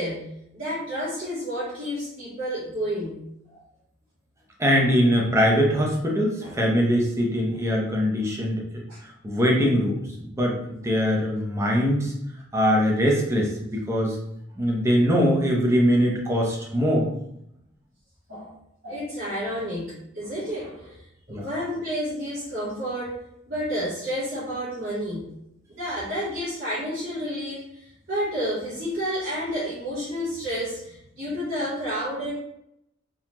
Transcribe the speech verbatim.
That trust is what keeps people going. And in uh, private hospitals, families sit in air conditioned waiting rooms, but their minds are restless because they know every minute costs more. It's ironic, isn't it? Yeah. One place gives comfort but uh, stress about money. The other gives financial relief but uh, physical and emotional stress due to the crowd.